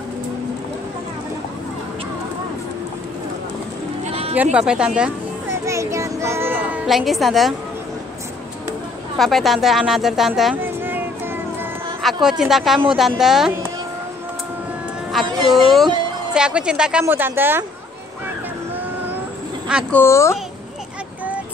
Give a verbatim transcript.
Yon papai tante. Papai tante. Blankis tante. Papai tante, another tante. Aku cinta kamu tante. Aku, si aku cinta kamu tante. Aku.